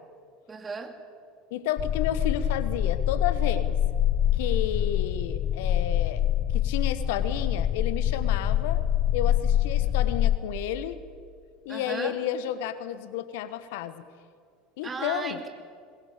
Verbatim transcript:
Uhum. Então, o que, que meu filho fazia? Toda vez que, é, que tinha historinha, ele me chamava, eu assistia a historinha com ele, e uhum. aí ele ia jogar quando desbloqueava a fase. Então, Ai.